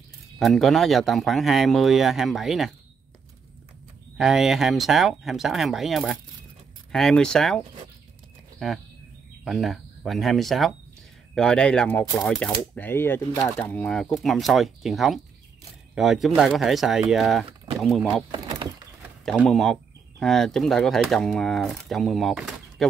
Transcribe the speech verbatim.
Hình của nó vào tầm khoảng hai mươi, hai mươi bảy nè. hai mươi sáu, hai mươi sáu, hai mươi bảy nha các bạn. hai mươi sáu. Ha. Vành nè, vành hai mươi sáu. Rồi đây là một loại chậu để chúng ta trồng cúc mâm xôi truyền thống. Rồi chúng ta có thể xài chậu mười một. Chậu mười một ha, chúng ta có thể trồng chậu mười một. Cái